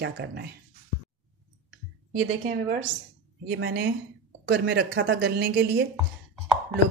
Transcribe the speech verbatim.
क्या करना है। ये देखें व्यूअर्स, ये मैंने कुकर में रखा था गलने के लिए।